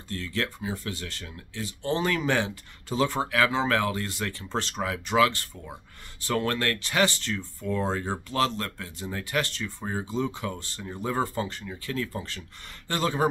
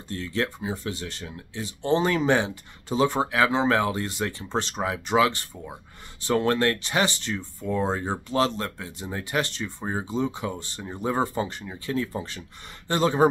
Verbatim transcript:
that you get from your physician is only meant to look for abnormalities they can prescribe drugs for. So when they test you for your blood lipids and they test you for your glucose and your liver function, your kidney function, they're looking for